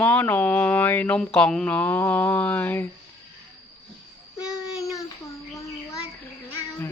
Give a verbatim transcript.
หม้อน้อยนมกล่องน้อย